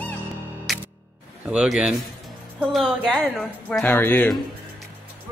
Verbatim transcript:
Hello again. Hello again. We're How helping. are you?